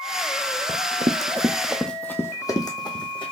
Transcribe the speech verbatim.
(no speech)